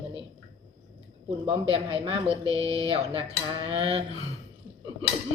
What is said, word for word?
อันนี้ปุ่นบอมแบมไหมาหมดแล้วนะคะ